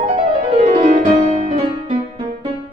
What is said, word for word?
(no speech)